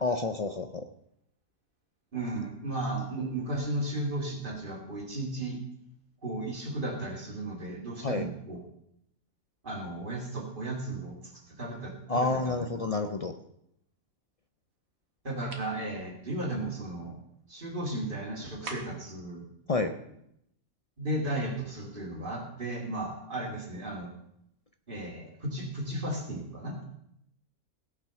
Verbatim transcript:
ああ、ほうほうほうほうん、まあ、む昔の修道士たちはこう一日こう一食だったりするので、どうしう。はてもい。こうあのおやつとおやつを作って食べた食べああ、てたと。なるほど、なるほど。だから、えーっと今でもその修道士みたいな食生活はい。でダイエットするというのがあって、まああれですね、あの、えープチプチファスティングかな。